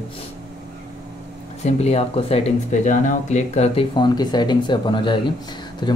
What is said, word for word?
Simply आपको settings पे जाना है और क्लिक करते ही फ़ोन की सेटिंग्स से ओपन हो जाएगी। तो जो